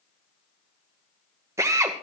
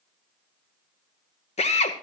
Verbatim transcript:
(no speech)